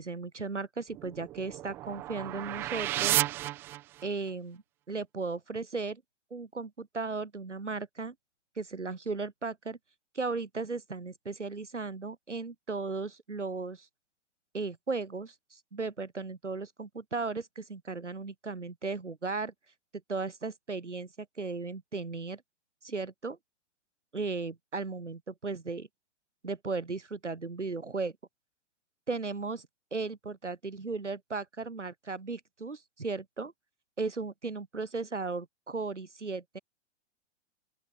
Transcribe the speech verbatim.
hay muchas marcas y pues ya que está confiando en nosotros, em, le puedo ofrecer un computador de una marca que es la Hewlett Packard, que ahorita se están especializando en todos los eh, juegos, ve, perdón, en todos los computadores que se encargan únicamente de jugar, de toda esta experiencia que deben tener, ¿cierto? Eh, al momento pues de, de poder disfrutar de un videojuego. Tenemos el portátil Hewlett Packard marca Victus, ¿cierto? Es un- tiene un procesador Core i siete